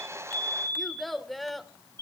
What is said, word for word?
You go, girl.